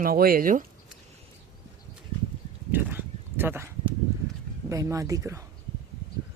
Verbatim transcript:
હોય જો જોતા જોતા ભાઈ માં દીકરો